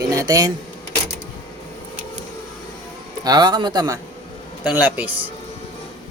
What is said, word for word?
natin. Hawakan mo tama. Itong lapis.